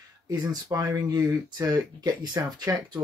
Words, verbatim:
is inspiring you to get yourself checked, or